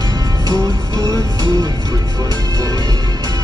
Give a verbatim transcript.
Food, food, food, food, food, food.